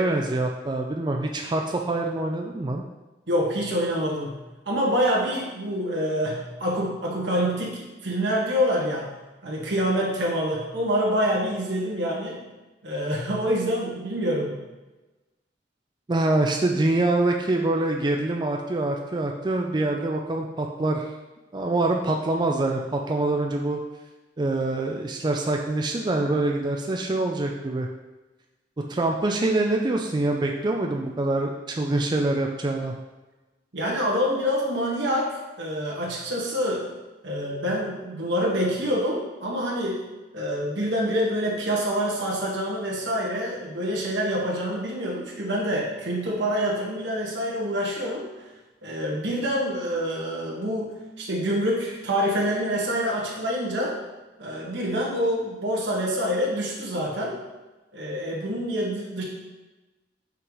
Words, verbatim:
benziyor hatta. Bilmiyorum, hiç Hearts of Iron oynadın mı? Yok, hiç oynamadım. Ama baya bir bu e, aku, apokaliptik filmler diyorlar ya. Hani kıyamet temalı. Onları baya bir izledim yani. E, o yüzden bilmiyorum. Ha, işte dünyadaki böyle gerilim artıyor artıyor artıyor. Bir yerde bakalım patlar. Ama umarım patlamaz yani. Patlamadan önce bu e, işler sakinleşir de hani böyle giderse şey olacak gibi. Bu Trump'ın şeyle ne diyorsun ya? Bekliyor muydun bu kadar çılgın şeyler yapacağını? Yani adam biraz manyak. E, açıkçası e, ben bunları bekliyordum. Ama hani e, birdenbire böyle piyasaları sarsacağını vesaire böyle şeyler yapacağını bilmiyordum. Çünkü ben de kripto para yatırımıyla vesaire uğraşıyorum. E, birden e, bu işte gümrük tarifelerini vesaire açıklayınca e, birden o borsa vesaire düştü zaten. E, bunun